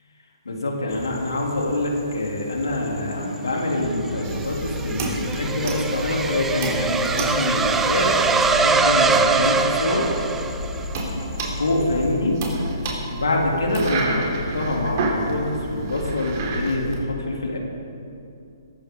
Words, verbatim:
بالضبط، يعني أنا أنا عاوز أقول لك أنا باعمل البطاطس بالفيديو أصلًا آآ فوق فاهمني؟ بعد كده باحطها مع البطاطس والبصل والدنيا، باحط فلفل ألوان.